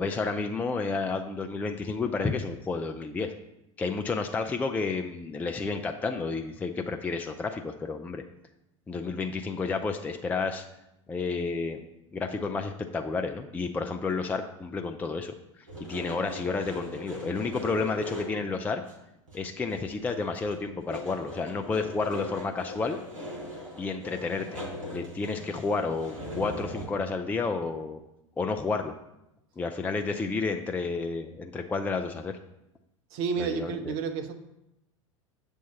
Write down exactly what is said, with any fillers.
ves ahora mismo eh, a dos mil veinticinco y parece que es un juego de dos mil diez. Que hay mucho nostálgico que le sigue encantando y dice que prefiere esos gráficos, pero hombre, en dos mil veinticinco ya pues te esperas eh, gráficos más espectaculares, ¿no? Y por ejemplo el Lost Ark cumple con todo eso y tiene horas y horas de contenido. El único problema de hecho que tiene el Lost Ark es que necesitas demasiado tiempo para jugarlo, o sea, no puedes jugarlo de forma casual y entretenerte. Le tienes que jugar o cuatro o cinco horas al día o, o no jugarlo. Y al final es decidir entre, entre cuál de las dos hacer. Sí, mira, yo, yo, creo, yo creo que eso